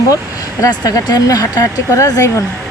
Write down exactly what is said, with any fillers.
রাস্তাঘাটে এমনি হাঁটাহাঁটি করা যাইব না।